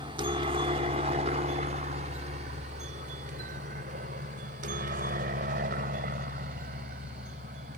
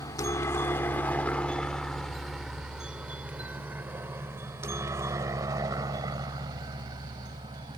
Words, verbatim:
(no speech)